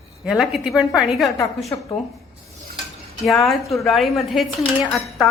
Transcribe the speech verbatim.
याला किती पण पाणी टाकू शकतो. या तुरडाळीमध्येच मी आत्ता